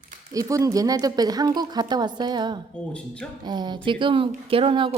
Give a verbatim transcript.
이분 옛날에 한국 갔다 왔어요. 오 진짜? 예, 지금 결혼하고